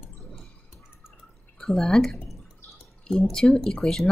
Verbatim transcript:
plug into equation